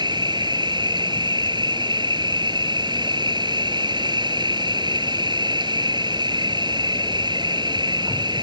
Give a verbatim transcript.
(no speech)